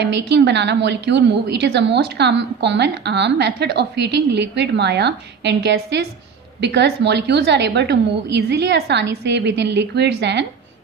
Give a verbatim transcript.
making banana molecule move. It is the most com common um, method of heating liquid, maya and gases because molecules are able to move easily आसानी से within liquids and